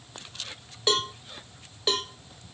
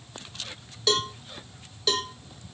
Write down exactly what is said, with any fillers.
(no speech)